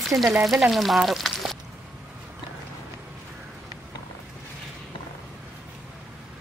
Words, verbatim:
ടേസ്റ്റിൻ്റെ level അങ്ങ് മാറും.